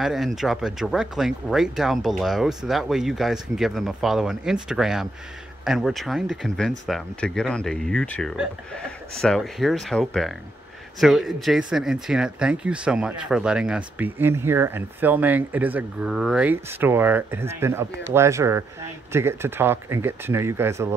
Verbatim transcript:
and drop a direct link right down below, so that way you guys can give them a follow on Instagram. And we're trying to convince them to get onto YouTube. So here's hoping. So Jason and Tina, thank you so much yeah. for letting us be in here and filming. It is a great store. It has thank been a you. pleasure to get to talk and get to know you guys a little